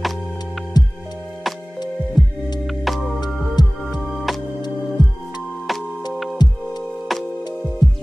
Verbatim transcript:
(no speech)